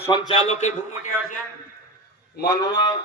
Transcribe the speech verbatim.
সঞ্চালকের ভূমিকা আছেন মাননীয়